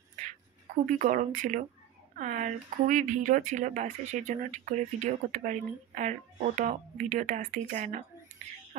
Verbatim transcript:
খুবই গরম ছিল আর খুবই ভিড়ও ছিল বাসে, সেই জন্য ঠিক করে ভিডিও করতে পারিনি। আর ও তো ভিডিওতে আসতেই চায় না।